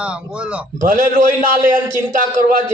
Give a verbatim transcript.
બોલો ભલે લોહી ના લે ચિંતા કરવા